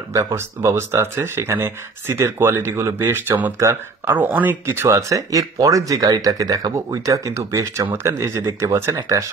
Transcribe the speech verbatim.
ব্যবস্থা আছে, সেখানে সিটের কোয়ালিটি গুলো বেশ চমৎকার, আরো অনেক কিছু আছে। এর পরের যে গাড়িটাকে দেখাবো ওইটা কিন্তু বেশ চমৎকার। এই যে দেখতে পাচ্ছেন একটা